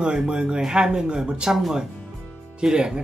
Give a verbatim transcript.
người, mười người, hai mươi người, một trăm người thì để